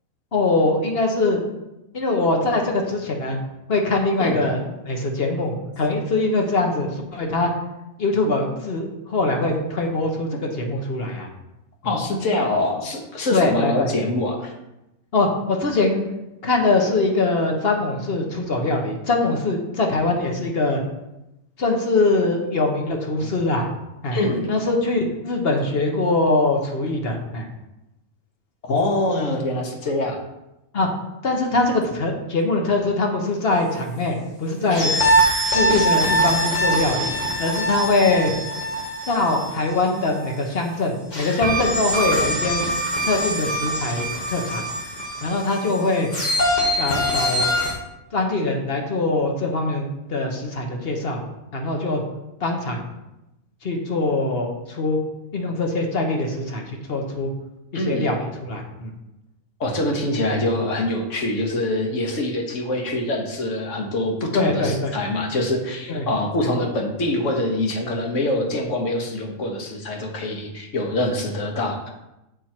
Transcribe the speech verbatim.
哦，应该是因为我在这个之前呢，会看另外一个美食节目，可能是因为这样子，所以他 YouTube 是后来会推播出这个节目出来啊。哦，嗯，是这样哦，是是什么对对对。节目啊？哦，我之前看的是一个詹姆士出走料理，詹姆士在台湾也是一个算是有名的厨师啦，哎，他嗯，是去日本学过厨艺的，哎。哦，原来是这样。啊，但是他这个特节目的特质，他不是在场内，不是在固定的地方去做料理，而是他会到台湾的每个乡镇，每个乡镇都会有一些特定的食材特产，然后他就会啊找当地人来做这方面的食材的介绍，然后就当场去做出运用这些在地的食材去做出一些料理嗯，出来，嗯。哦，这个听起来就很有趣，就是也是一个机会去认识很多不同的对对对食材嘛，就是对。呃不同的本地或者以前可能没有见过、没有使用过的食材都可以有认识得到。